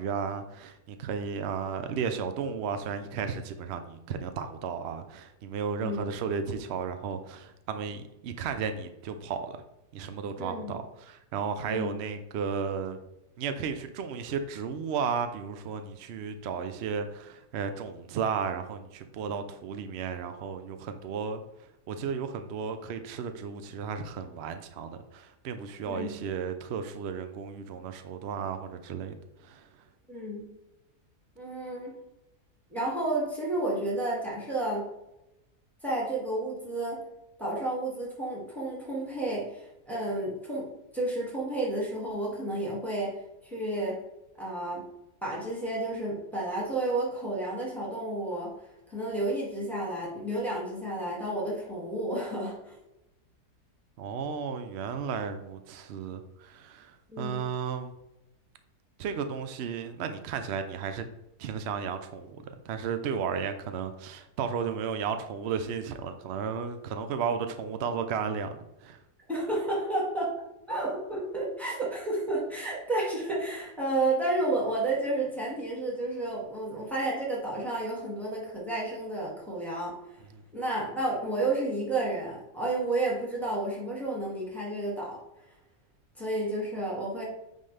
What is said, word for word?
啊，你可以啊、猎小动物啊，虽然一开始基本上你肯定打不到啊，你没有任何的嗯狩猎技巧，然后他们一看见你就跑了，你什么都抓不嗯到。然后还有嗯那个，你也可以去种一些植物啊，比如说你去找一些呃种子啊，然后你去播到土里面，然后有很多，我记得有很多可以吃的植物，其实它是很顽强的，并不需要一嗯些特殊的人工育种的手段啊或者之类的。嗯嗯。然后，其实我觉得，假设在这个物资岛上物资充充充沛，嗯，充就是充沛的时候，我可能也会去啊、呃把这些就是本来作为我口粮的小动物，可能留一只下来，留两只下来当我的宠物。哦，原来如此。嗯。嗯，这个东西，那你看起来你还是挺想养宠物的，但是对我而言，可能到时候就没有养宠物的心情了，可能可能会把我的宠物当做干粮。但是，呃，但是我我的就是前提是，就是我我发现这个岛上有很多的可再生的口粮，那那我又是一个人，而且我也不知道我什么时候能离开这个岛，所以就是我会。